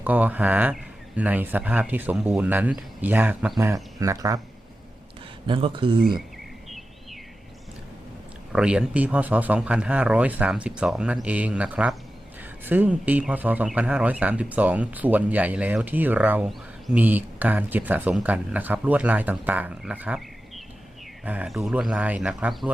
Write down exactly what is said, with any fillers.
ก็หาในสภาพที่สมบูรณ์นั้นยากมากๆนะครับนั่นก็คือเหรียญปีพศสองพันห้าร้อยสามสิบสองนั่นเองนะครับซึ่งปีพศสองพันห้าร้อยสามสิบสองส่วนใหญ่แล้วที่เรามีการเก็บสะสมกันนะครับลวดลายต่างๆนะครับดูลวดลายนะครับ